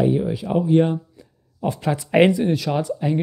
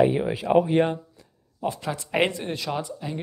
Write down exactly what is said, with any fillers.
zeige ich euch auch hier. Auf Platz eins in den Charts eingestellt.